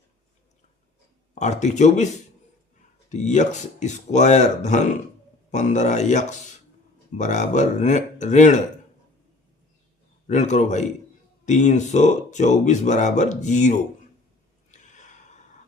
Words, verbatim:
आठ चौबीस, तो यक्स स्क्वायर धन पंद्रह यक्स बराबर ऋण ऋण करो भाई तीन सौ चौबीस बराबर जीरो।